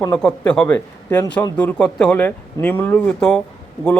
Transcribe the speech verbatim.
করতে হবে। টেনশন দূর করতে হলে নিম্নলিখিতগুলো